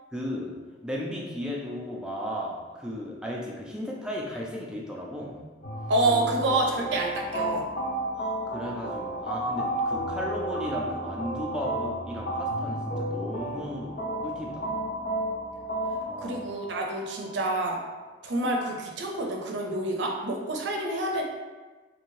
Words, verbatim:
그 냄비 뒤에도 막 그 알지? 그 흰색 타일이 갈색이 돼 있더라고. 어 그거 절대 안 닦여. 그래가지고 아 근데 그 칼로벌이랑 그 만두밥이랑 파스타는 진짜 너무 꿀팁이다. 그리고 나도 진짜 정말 그 귀찮거든 그런 요리가 먹고 살긴 해야 돼.